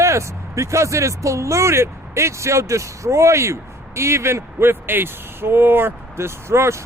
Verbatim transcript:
Yes, because it is polluted, it shall destroy you, even with a sore destruction.